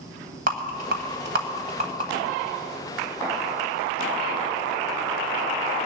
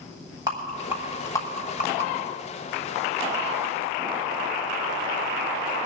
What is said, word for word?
(no speech)